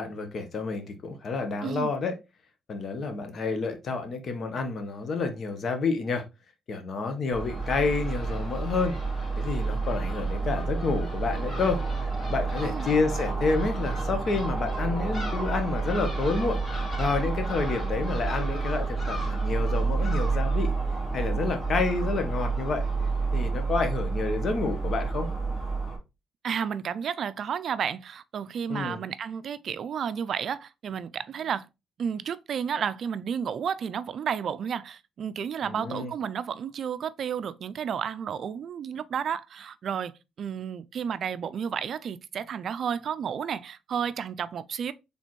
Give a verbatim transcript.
Bạn vừa kể cho mình thì cũng khá là đáng Ừm. lo đấy. Phần lớn là bạn hay lựa chọn những cái món ăn mà nó rất là nhiều gia vị nhỉ? Kiểu, nó nhiều vị cay, nhiều dầu mỡ hơn, thế thì nó còn ảnh hưởng đến cả giấc ngủ của bạn nữa cơ. Bạn có thể chia sẻ thêm ấy là sau khi mà bạn ăn những cái bữa ăn mà rất là tối muộn, vào những cái thời điểm đấy mà lại ăn những cái loại thực phẩm mà nhiều dầu mỡ, nhiều gia vị hay là rất là cay, rất là ngọt như vậy thì nó có ảnh hưởng nhiều đến giấc ngủ của bạn không? À, mình cảm giác là có nha bạn. Từ khi mà Ừm, mình ăn cái kiểu, ơ, như vậy á, thì mình cảm thấy là, ừm, trước tiên á là khi mình đi ngủ á thì nó vẫn đầy bụng nha. Ừm, kiểu như là, bao tử của ừm, mình nó vẫn chưa có tiêu được những cái đồ ăn, đồ uống lúc đó đó. Rồi, ừm, khi mà đầy bụng như vậy á thì sẽ thành ra hơi khó ngủ nè, hơi trằn trọc một xíu.